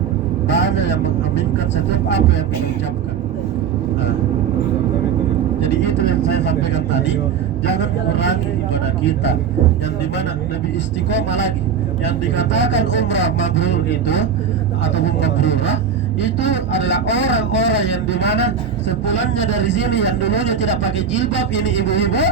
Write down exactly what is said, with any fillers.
Ada yang mengaminkan setiap apa yang kita ucapkan. Nah, jadi itu yang saya sampaikan tadi, jangan mengurangi ibadah kita, yang dimana lebih istiqomah lagi. Yang dikatakan umrah mabrur itu ataupun mabrurah itu adalah orang-orang yang dimana sepulangnya dari sini yang dulunya tidak pakai jilbab, ini ibu-ibu